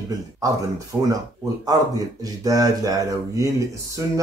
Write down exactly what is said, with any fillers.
البلدي، ارض المدفونه والارض ديال الاجداد العلويين اللي اسسوا